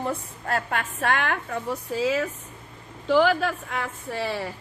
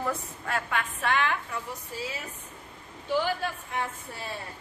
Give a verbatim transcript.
Vamos é, passar para vocês todas as é,